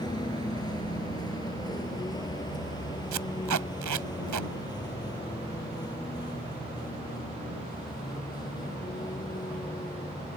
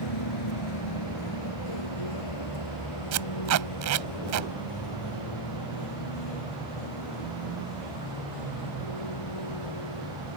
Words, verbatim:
(no speech)